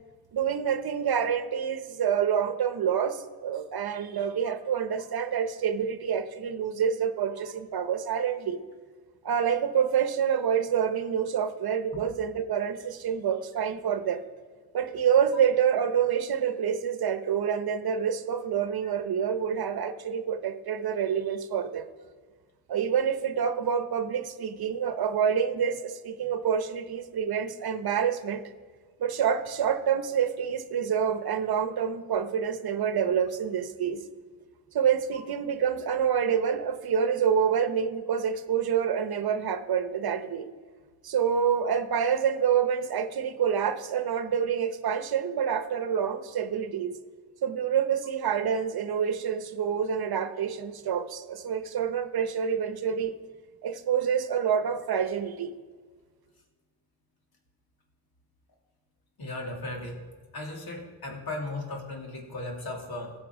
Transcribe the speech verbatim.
Doing nothing guarantees uh, long term loss, uh, and uh, we have to understand that stability actually loses the purchasing power silently. Uh, like a professional avoids learning new software because then the current system works fine for them. But years later, automation replaces that role, and then the risk of learning earlier would have actually protected the relevance for them. Uh, Even if we talk about public speaking, uh, avoiding this speaking opportunities prevents embarrassment, but short short term safety is preserved and long term confidence never develops in this case. So when speaking becomes unavoidable, a fear is overwhelming because exposure uh, never happened that way. So empires and governments actually collapse uh, not during expansion but after a long stabilities. So bureaucracy hardens, innovation slows, and adaptation stops. So external pressure eventually exposes a lot of fragility. Yeah, definitely. As you said, empire most often collapse of uh,